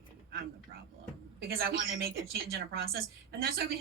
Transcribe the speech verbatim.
I'm the problem because I wanted to make a change in a process, and that's why we